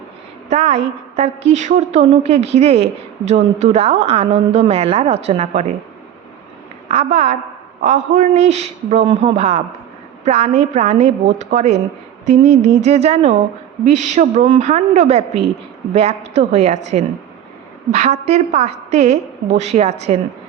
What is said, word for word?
তাই তার কিশোর তনুকে ঘিরে জন্তুরাও আনন্দ মেলা রচনা করে। আবার অহর্নিশ ব্রহ্মভাব প্রাণে প্রাণে বোধ করেন তিনি নিজে যেন বিশ্ব ব্রহ্মাণ্ডব্যাপী ব্যাপ্ত হয়ে আছেন, ভাতের পাতে বসে আছেন,